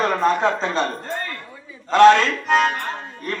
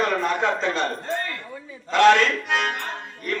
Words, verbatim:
నాకు అర్థం కాలేదు.